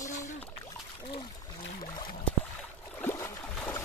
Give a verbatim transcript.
Oh, oh my God.